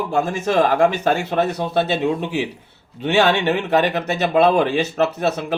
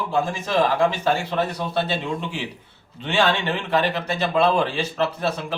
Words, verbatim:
बांधणीसह आगामी स्थानिक स्वराज्य संस्थांच्या निवडणुकीत जुन्या आणि नवीन कार्यकर्त्यांच्या बळावर यश प्राप्तीचा संकल्प